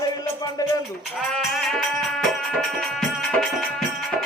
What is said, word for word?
పండుగలు